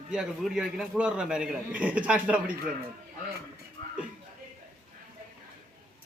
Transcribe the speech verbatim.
வித்தியாக்கள் video வைக்கணும் குளிர்ற மாதிரி இருக்கிறாங்க சாண்டா பிடிக்கிற மாதிரி